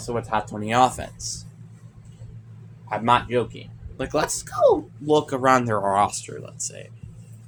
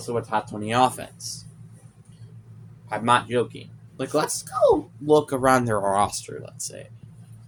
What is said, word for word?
also a top twenty offense. I'm not joking. Like, let's go look around their roster, let's say.